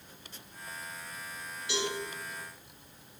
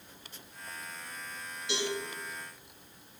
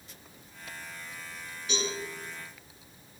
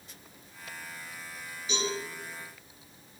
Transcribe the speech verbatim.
(no speech)